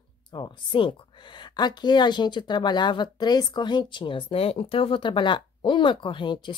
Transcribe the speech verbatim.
Ó, cinco. Aqui a gente trabalhava três correntinhas, né? Então, eu vou trabalhar uma corrente